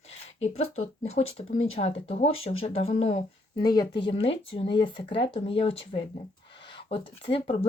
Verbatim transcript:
І просто не хочете помічати того, що вже давно не є таємницею, не є секретом і є очевидним. От це проблема.